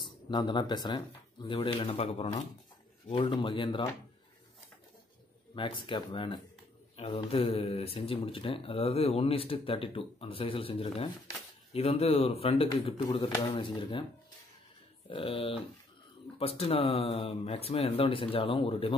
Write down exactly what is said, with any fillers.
நான் தானே பேசுகிறேன். இந்த வீடியோவில் என்ன பார்க்க போகிறோன்னா, old Mahindra maths gap van அது வந்து செஞ்சு முடிச்சுட்டேன். அதாவது ஒன் இஸ்ட்டு தேர்ட்டி டூ அந்த சைஸில் செஞ்சுருக்கேன். இது வந்து ஒரு ஃப்ரெண்டுக்கு கிஃப்ட் கொடுக்கறதுக்காக நான் செஞ்சுருக்கேன். ஃபஸ்ட்டு நான் மேக்ஸிமம் எந்த வண்டி செஞ்சாலும் ஒரு டெமோ